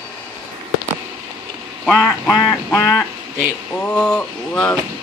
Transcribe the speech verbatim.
Wah, wah, wah. They all love